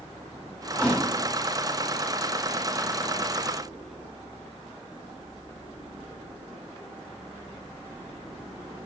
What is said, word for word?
(no speech)